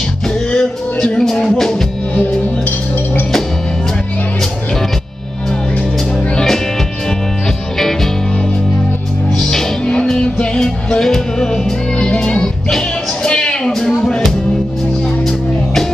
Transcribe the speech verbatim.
Later, dance down the way.